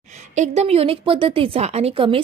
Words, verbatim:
एकदम युनिक पद्धतीचा आणि कमी